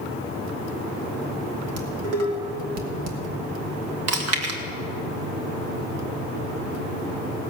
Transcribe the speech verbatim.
(no speech)